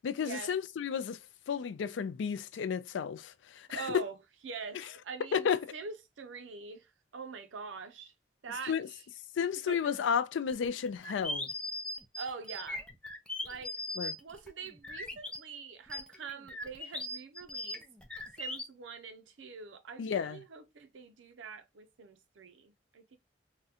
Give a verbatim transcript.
Because The Yes. Sims three was a fully different beast in itself. Oh, yes. I mean, Sims three, oh my gosh. That Sims three was optimization hell. Oh yeah. Like, like well, so they recently had come they had re-released Sims one and two. I yeah. really hope that they do that with Sims three. I think